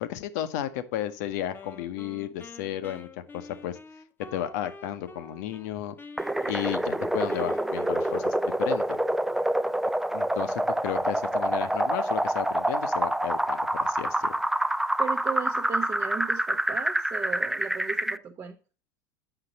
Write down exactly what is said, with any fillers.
Porque sí, todos sabes que pues se llega a convivir de cero, hay muchas cosas pues que te vas adaptando como niño y ya después donde vas viendo las cosas diferentes. Entonces pues creo que de cierta manera es normal, solo que se va aprendiendo y se va educando, por así decirlo. ¿Pero todo eso te enseñaron tus papás o lo aprendiste por tu cuenta?